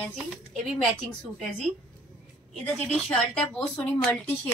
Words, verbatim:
जी ये भी matching suit है जी। ਇਹਦਾ ਜਿਹੜੀ ਸ਼ਰਟ ਹੈ ਬਹੁਤ ਸੋਹਣੀ ਮਲਟੀ